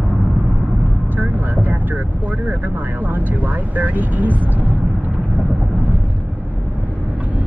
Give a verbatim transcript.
Turn left after a quarter of a mile onto I thirty East.